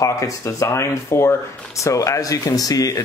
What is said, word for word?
pockets designed for. So as you can see, it